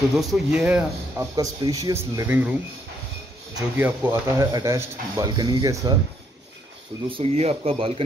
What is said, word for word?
तो दोस्तों ये है आपका स्पेशियस लिविंग रूम जो कि आपको आता है अटैच्ड बालकनी के साथ। तो दोस्तों ये आपका बालकनी